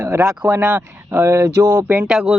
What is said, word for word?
રાખવાના જો પેન્ટાગોન